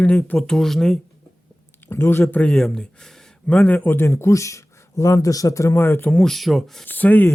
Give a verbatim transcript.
Потужний, дуже приємний. У мене один кущ ландиша тримаю, тому що цей